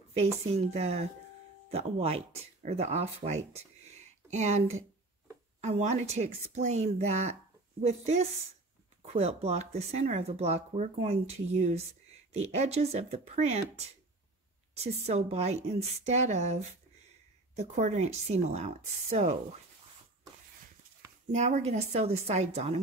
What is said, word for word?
facing the, the white or the off-white. And I wanted to explain that with this quilt block, the center of the block, we're going to use the edges of the print to sew by instead of the quarter inch seam allowance. So now we're going to sew the sides on.